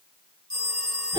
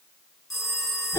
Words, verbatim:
(no speech)